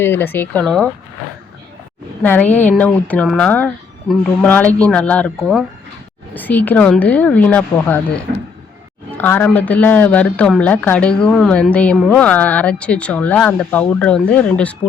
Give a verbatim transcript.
இதில் சேர்க்கணும். நிறைய எண்ணெய் ஊற்றினோம்னா ரொம்ப நாளைக்கு நல்லாயிருக்கும், சீக்கிரம் வந்து வீணாக போகாது. ஆரம்பத்தில் வறுத்தோம்ல கடுகும் வெந்தயமும் அரைச்சி வச்சோம்ல அந்த பவுட்ரை வந்து ரெண்டு ஸ்பூன்